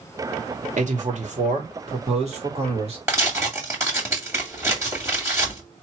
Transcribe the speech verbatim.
eighteen forty-four proposed for Congress.